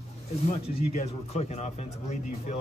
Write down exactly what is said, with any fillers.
As much as you guys were clicking offensively, do you feel